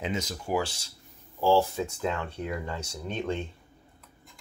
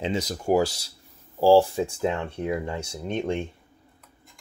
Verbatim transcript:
And this, of course, all fits down here nice and neatly